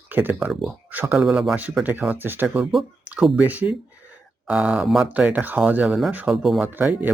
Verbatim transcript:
খেতে পারবো। সকালবেলা বাসি পেটে খাওয়ার চেষ্টা করব। খুব বেশি আ মাত্রায় এটা খাওয়া যাবে না, স্বল্প মাত্রায়।